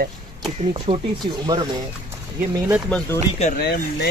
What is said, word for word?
इतनी छोटी सी उम्र में ये मेहनत मजदूरी कर रहे हैं।